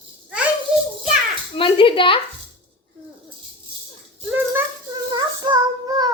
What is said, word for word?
मंदिर दा